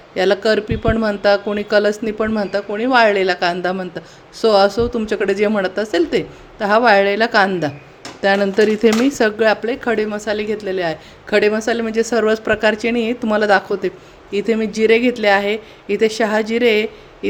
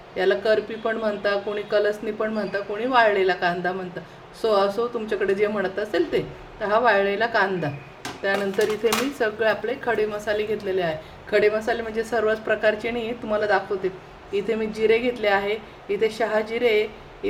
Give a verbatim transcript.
याला करपी पण म्हणता, कोणी कलसणी पण म्हणता, कोणी वाळलेला कांदा म्हणता. सो असो तुमच्याकडे जे म्हणत असेल ते. तर हा वाळलेला कांदा. त्यानंतर इथे मी सगळे आपले खडे मसाले घेतलेले आहे. खडे मसाले म्हणजे सर्वच प्रकारचे नाही, तुम्हाला दाखवते. इथे मी जिरे घेतले आहे. इथे शहाजिरे,